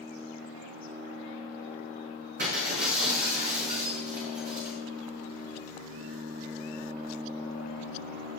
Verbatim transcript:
(no speech)